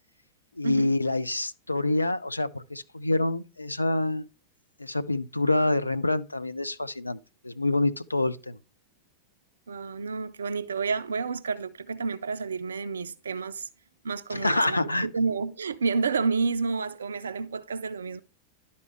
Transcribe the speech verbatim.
Ujú. Y la historia, o sea, por qué escogieron esa, esa pintura de Rembrandt también es fascinante. Es muy bonito todo el tema. Guau, no, qué bonito. Voy a voy a buscarlo. Creo que también para salirme de mis temas más comunes, siempre estoy como viendo lo mismo, as o me salen podcast de lo mismo.